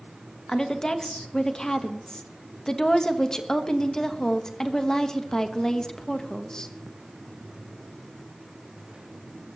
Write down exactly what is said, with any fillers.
Under the decks were the cabins, the doors of which opened into the hold and were lighted by glazed portholes.